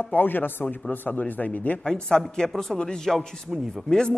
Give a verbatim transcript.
atual geração de processadores da A M D, a gente sabe que é processadores de altíssimo nível. Mesmo